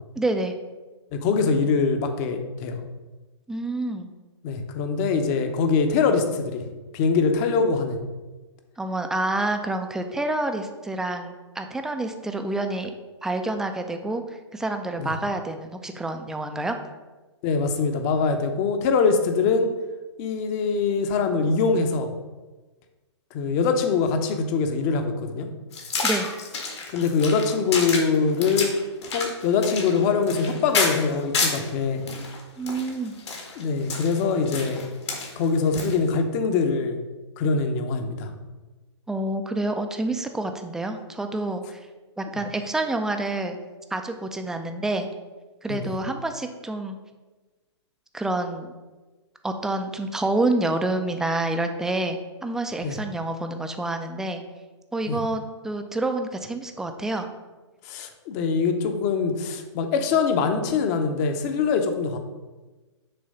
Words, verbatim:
네네. 네, 거기서 일을 맡게 돼요. 음. 네, 그런데 이제 거기에 테러리스트들이 비행기를 타려고 하는. 어머, 아, 그럼 그 테러리스트랑, 아, 테러리스트를 우연히 발견하게 되고 그 사람들을 네. 막아야 되는 혹시 그런 영화인가요? 네, 맞습니다. 막아야 되고 테러리스트들은 이 사람을 이용해서 그 여자친구가 같이 그쪽에서 일을 하고 있거든요. 네. 근데 그 여자친구를 여자친구를 활용해서 협박을 해요, 이 친구한테. 음. 네, 그래서 이제 거기서 생기는 갈등들을 그려낸 영화입니다. 어, 그래요? 어, 재밌을 것 같은데요? 저도 약간 액션 영화를 자주 보지는 않는데, 그래도 네네. 한 번씩 좀 그런 어떤 좀 더운 여름이나 이럴 때 한 번씩 네. 액션 영화 보는 거 좋아하는데, 어, 네. 이것도 들어보니까 재밌을 것 같아요. 네, 이게 조금 막 액션이 많지는 않은데 스릴러에 조금 더